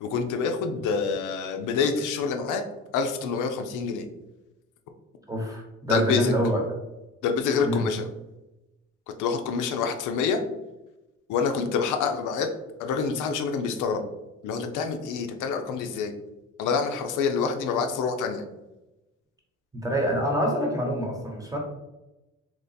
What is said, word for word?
وكنت باخد آه، بدايه الشغل معاه ألف وتمنمية وخمسين جنيه. اوف. ده ده جامد قوي البيزك. وقتها. ده البيزك غير امم. الكوميشن. كنت باخد كوميشن واحد في المية، وانا كنت بحقق مبيعات. الراجل اللي صاحب الشغل كان بيستغرب، اللي هو انت بتعمل ايه؟ انت بتعمل الارقام دي ازاي؟ انا بعمل حرفيا لوحدي مبيعات فروع تانية. انت رايق. انا انا عايز اسالك معلومه اصلا مش فاهم.